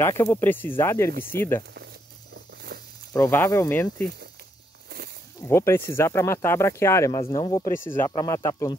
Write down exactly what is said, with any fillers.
Será que eu vou precisar de herbicida? Provavelmente vou precisar para matar a braquiária, mas não vou precisar para matar a planta.